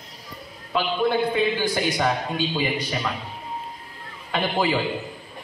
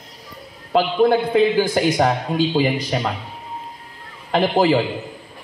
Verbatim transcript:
Pag po nag-fail dun sa isa, hindi po yan Shema. Ano po yun?